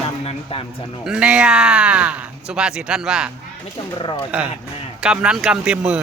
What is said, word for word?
ตามนั้นตามสนองเนี่ยสุภาษิตท่านว่าไม่ต้องรอชาติหน้ากำนั้นกำเต็มมือ